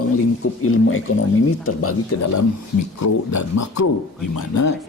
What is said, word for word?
Lingkup ilmu ekonomi ini terbagi ke dalam mikro dan makro, di mana